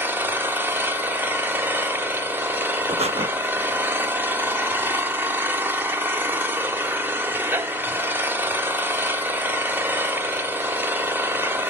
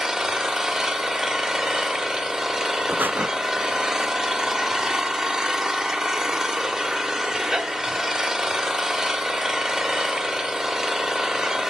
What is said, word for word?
(no speech)